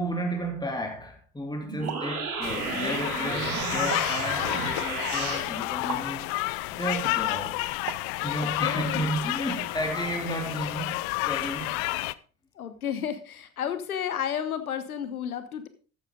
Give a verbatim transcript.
wouldn't even pack. Who would just take uh, wear it, wear it, wear pants, wear sweatshirts, and some jeans, just go. No, packing is not me. Sorry. Okay, I would say I am a person who love to